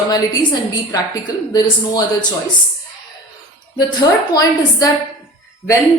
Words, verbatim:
formalities and be practical. There is no other choice. The third point is that when